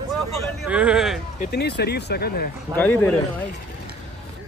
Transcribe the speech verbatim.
इतनी शरीफ शकल है, गाली दे रहे हैं।